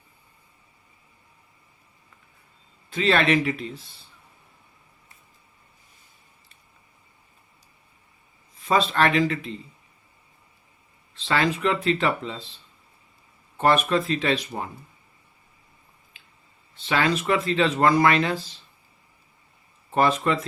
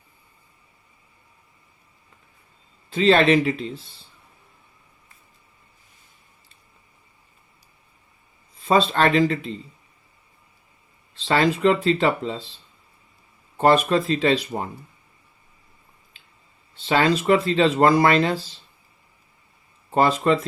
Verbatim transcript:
three identities. First identity, sin square theta plus cos square theta is one. Sin square theta is one minus cos square theta